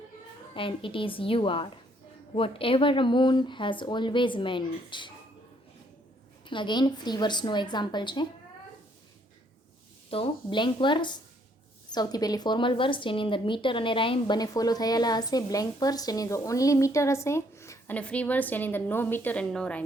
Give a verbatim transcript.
and it is you are. Whatever a moon has always meant. Again, free verse no example છે. તો blank વર્સ, સૌથી પહેલી formal વર્સ જેની અંદર મીટર અને રાઇમ બંને ફોલો થયેલા હશે. બ્લેન્ક વર્સ જેની અંદર ઓનલી મીટર હશે, અને ફ્રી વર્સ જેની અંદર નો મીટર એન્ડ નો રાઇમ.